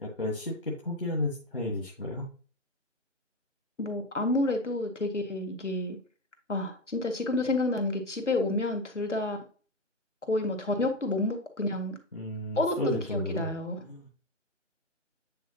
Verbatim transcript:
약간 쉽게 포기하는 스타일이신가요? 뭐 아무래도 되게 이게 아 진짜 지금도 생각나는 게 집에 오면 둘 다 거의 뭐 저녁도 못 먹고 그냥 음 뻗었던 쓰러질 기억이 정도로. 나요.